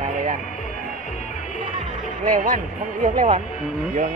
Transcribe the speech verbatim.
Yan. Lewan, yung lewan. Mm-hmm. Yung